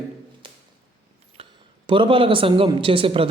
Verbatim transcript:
పురపాలక సంఘం చేసే ప్రధాన